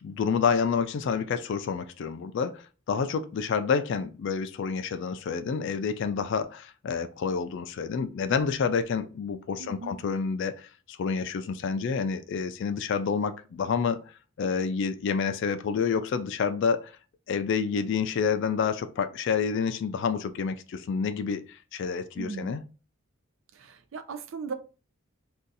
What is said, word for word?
Durumu daha iyi anlamak için sana birkaç soru sormak istiyorum burada. Daha çok dışarıdayken böyle bir sorun yaşadığını söyledin. Evdeyken daha, eee, kolay olduğunu söyledin. Neden dışarıdayken bu Hı porsiyon hı. kontrolünde sorun yaşıyorsun sence? Hani, eee, seni dışarıda olmak daha mı, eee, ye yemene sebep oluyor yoksa dışarıda evde yediğin şeylerden daha çok farklı şeyler yediğin için daha mı çok yemek istiyorsun? Ne gibi şeyler etkiliyor Hımm. seni? Ya, aslında